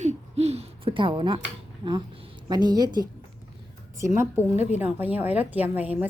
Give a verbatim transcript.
ผู้เฒ่าเนาะเนาะวันนี้ยายติ๊กสิมาปรุงเด้อพี่น้องพ่อใหญ่อ้อยแล้วเตรียมไว้ให้หมด